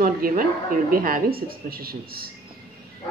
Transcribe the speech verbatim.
not given, you will be having six precisions.